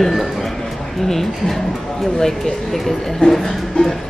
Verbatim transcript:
Mm-hmm. You'll like it because it has